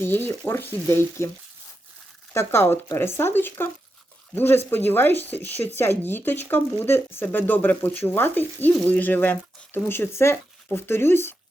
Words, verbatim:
цієї орхідейки. Така от пересадочка. Дуже сподіваюся, що ця діточка буде себе добре почувати і виживе. Тому що це, повторюсь,